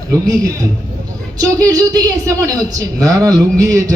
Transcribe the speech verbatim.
লুঙ্গি কিন্তু চোখের জ্যোতি গেছে মনে হচ্ছে। না না লুঙ্গি এটা